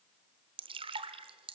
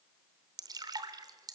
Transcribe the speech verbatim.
(no speech)